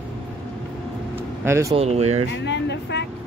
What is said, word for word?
That is a little weird. And then the fact